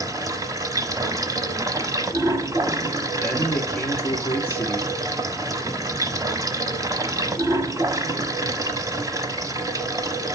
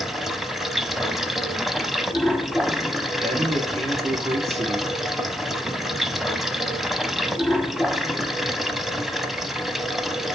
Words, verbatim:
Caramba, tem um jeito assim.